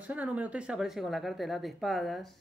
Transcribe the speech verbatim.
La persona número tres aparece con la carta del as de espadas.